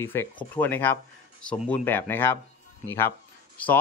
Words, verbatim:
ดีเฟกต์ครบถ้วนนะครับสมบูรณ์แบบนะครับนี่ครับ